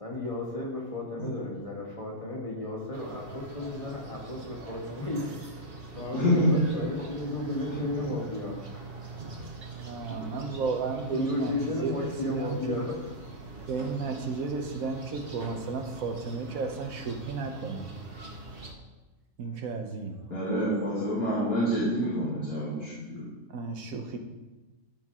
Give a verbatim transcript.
مثلا یاسر به فاطمه داره میزنه، فاطمه به یاسر و عباس رو میزنه، عباس به فاطمه من واقعا به این نتیجه به این نتیجه رسیدم که با مثلا فاطمه که اصلا شوخی نکنه. این که از این بله فاطمه معمولا جدی میکنه جوابش شوخی